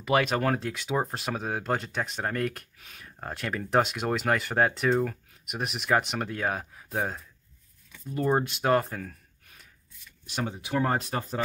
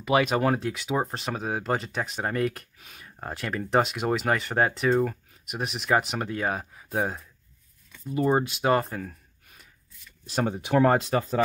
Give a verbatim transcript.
Blights, I wanted the Extort for some of the budget decks that I make. Uh, Champion Dusk is always nice for that too. So this has got some of the uh, the Lord stuff and some of the Tormod stuff that I